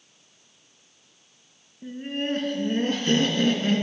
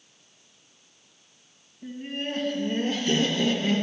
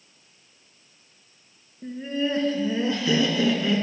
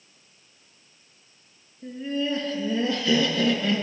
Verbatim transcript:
(no speech)